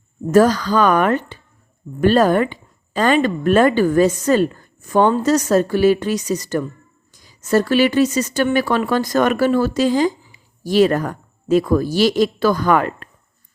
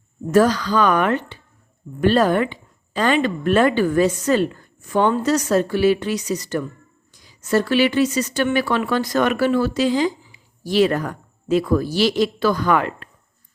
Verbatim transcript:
The heart, blood and blood vessel form the circulatory system. Circulatory system में कौन कौन से ऑर्गन होते हैं? ये रहा, देखो, ये एक तो हार्ट,